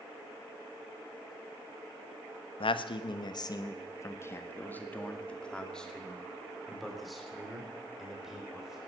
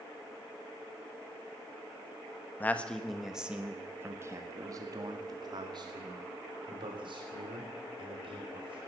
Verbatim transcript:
Last evening as seen from camp, it was adorned with a cloud stream above the streamer and the paint of